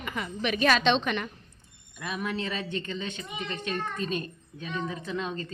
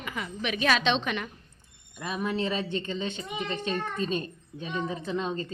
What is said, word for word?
हां बरं घ्या आता उखाना. रामाने राज्य केलं शक्तीपेक्षा युक्तीने. ज्ञानेंद्रचं नाव घेते.